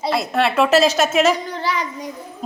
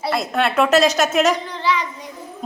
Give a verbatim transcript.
Total ಎಷ್ಟಾತ್ ಹೇಳ?